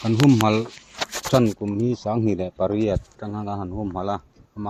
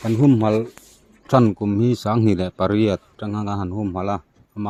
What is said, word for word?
kan hum hal chan kum hi sang hi le pariat tang hang han hum hala